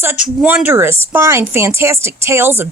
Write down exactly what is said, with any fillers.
such wondrous, fine, fantastic tales of